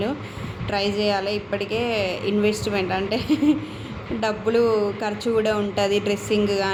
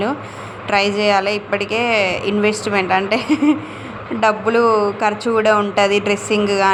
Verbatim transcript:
Try చేయాలి. ఇప్పటికే investment అంటే డబ్బులు ఖర్చు కూడా ఉంటుంది, డ్రెస్సింగ్